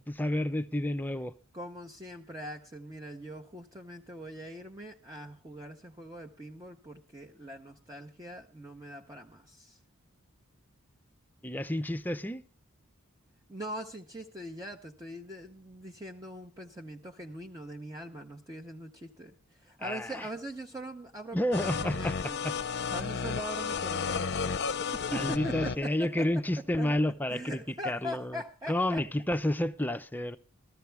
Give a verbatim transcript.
saber de ti de nuevo. Como siempre, Axel, mira, yo justamente voy a irme a jugar ese juego de pinball porque la nostalgia no me da para más. Y ya sin chiste así, No, sin chiste, y ya, te estoy de- diciendo un pensamiento genuino de mi alma, no estoy haciendo un chiste. A veces, a ah, veces yo solo abro mi corazón, Axel. A veces solo abro mi corazón. maldita sea, yo quería un chiste malo para criticarlo. ¿Cómo me quitas ese placer?